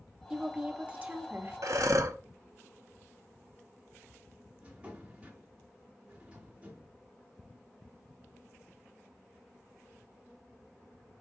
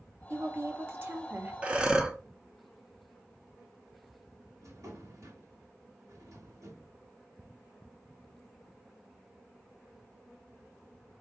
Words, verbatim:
You will be able to tell her.